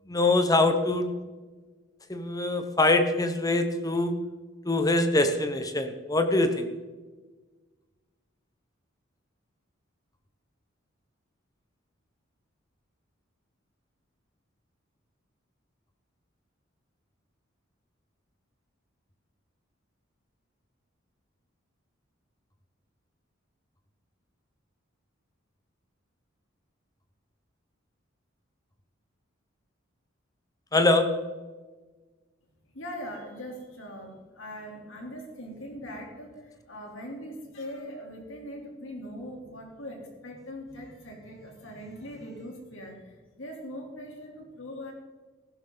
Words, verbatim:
knows how to th- fight his way through to his destination. What do you think? Hello? Yeah, yeah. Just uh, I'm I'm just thinking that uh, when we stay within it, we know what to expect, and that sudden- uh, suddenly reduce fear. There's no pressure to prove